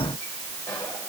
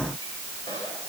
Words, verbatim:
(no speech)